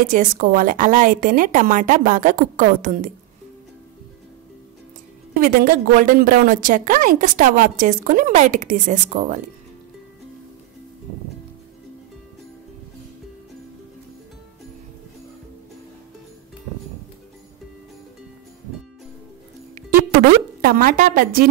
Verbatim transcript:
చేసుకోవాలి. అలా అయితేనే టమాటా బాగా కుక్ అవుతుంది. ఈ విధంగా గోల్డెన్ బ్రౌన్ వచ్చాక ఇంకా స్టవ్ ఆఫ్ చేసుకొని బయటికి తీసేసుకోవాలి. ఇప్పుడు టమాటా బజ్జీ